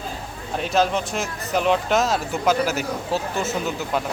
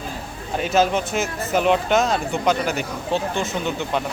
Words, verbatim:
আর এটা আসবে হচ্ছে সালোয়ারটা, আর দোপাট্টাটা দেখুন কত সুন্দর দোপাট্টা,